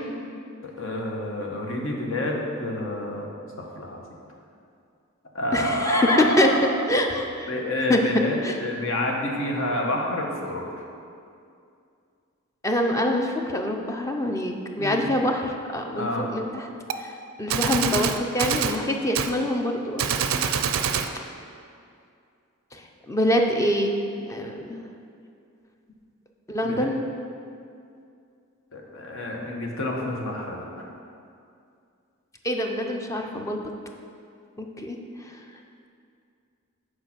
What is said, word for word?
آآ أريد بلاد آآ أستغفر الله العظيم. آآ ب آآ بلاد بيعدّي فيها بحر في أوروبا. أنا أنا مش فاكرة أوروبا حرام عليك، بيعدّي فيها بحر آه من فوق من آه. تحت، البحر المتوسط يعني المحيط يشملهم برضه؟ بلاد إيه؟ آمم لندن؟ بلاد آآ إنجلترا ما فيهاش بحر على فكرة. إيه ده بجد مش عارفة بلبط، أوكي.